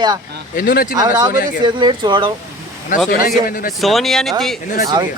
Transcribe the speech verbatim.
ఎందుకు నచ్చింది? సోనియాని